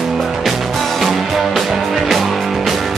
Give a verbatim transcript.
(no speech)